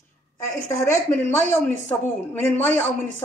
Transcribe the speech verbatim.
التهابات من الميه ومن الصابون، من الميه او من الصابون.